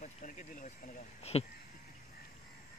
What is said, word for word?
बचपन के दिल बचपन का